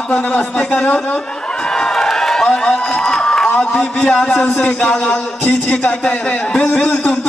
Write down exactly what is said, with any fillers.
आपको नमस्ते करो और आप भी प्यार से उसके गाल खींच के कहते हैं बिल्कुल तुम